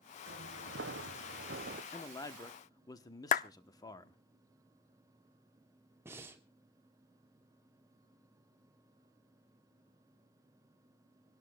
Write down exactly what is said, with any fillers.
Emma Ladbruk was the mistress of the farm.